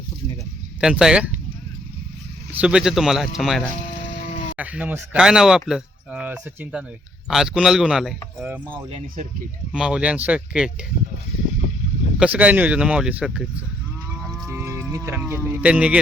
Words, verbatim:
त्यांचा आहे का? शुभेच्छा तुम्हाला आजच्या मैदानात. नमस्कार. काय नाव आपलं? सचिन तानवे. आज कुणाला घेऊन आलाय? माऊली आणि सर्किट. माऊली आणि सर्किट. कसं काय नियोजन माऊली सर्किटचं? मित्रांनी केलं. त्यांनी